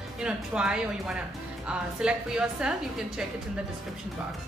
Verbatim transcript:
you know try or you want to uh, select for yourself, you can check it in the description box.